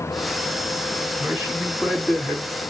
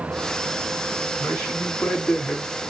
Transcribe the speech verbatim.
I should be right there.